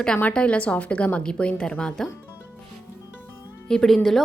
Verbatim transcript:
టమాటా ఇలా సాఫ్ట్గా మగ్గిపోయిన తర్వాత ఇప్పుడు ఇందులో